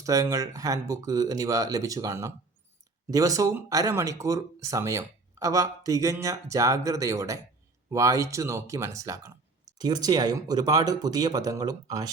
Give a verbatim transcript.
പുസ്തകങ്ങൾ, hand book എന്നിവ ലഭിച്ചു കാണണം. ദിവസവും അരമണിക്കൂർ സമയം അവ തികഞ്ഞ ജാഗ്രതയോടെ വായിച്ചു നോക്കി മനസ്സിലാക്കണം. തീർച്ചയായും ഒരുപാട് പുതിയ പദങ്ങളും ആശ